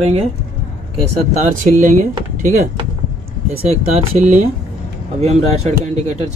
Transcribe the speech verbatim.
करेंगे कैसा तार छील लेंगे। ठीक है, ऐसे एक तार छील लिए। अभी हम राइट साइड का इंडिकेटर